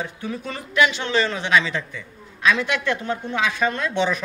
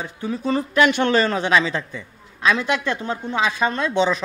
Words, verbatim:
তুমি কোনো টেনশন লইও না, যেন আমি থাকতে আমি থাকতে তোমার কোনো আশা নয়, বড়